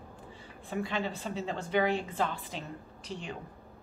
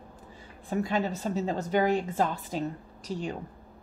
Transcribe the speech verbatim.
some kind of something that was very exhausting to you.